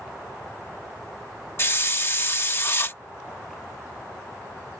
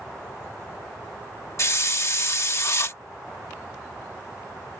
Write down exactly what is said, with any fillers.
(no speech)